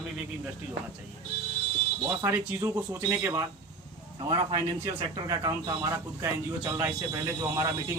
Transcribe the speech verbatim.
विवेक industries होना चाहिए। बहुत सारी चीज़ों को सोचने के बाद हमारा फाइनेंशियल सेक्टर का काम था, हमारा खुद का एनजीओ चल रहा है। इससे पहले जो हमारा मीटिंग